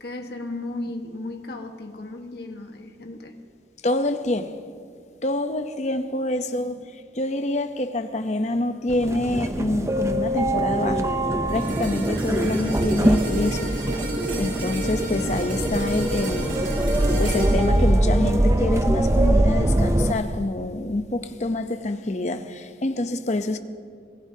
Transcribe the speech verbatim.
que debe ser muy, muy caótico, muy lleno de gente. Todo el tiempo, todo el tiempo eso. Yo diría que Cartagena no tiene como una temporada baja, prácticamente todo el mundo tiene turismo. Entonces pues ahí está el, el, pues el tema que mucha gente quiere es más como ir a descansar, como un poquito más de tranquilidad. Entonces por eso es